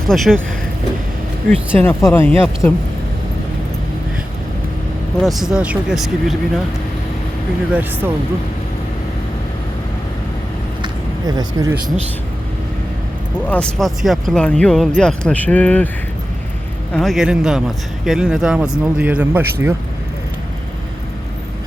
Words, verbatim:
Yaklaşık üç sene falan yaptım. Burası da çok eski bir bina. Üniversite oldu. Evet, görüyorsunuz. Bu asfalt yapılan yol yaklaşık aha, gelin damat. Gelinle damadın olduğu yerden başlıyor.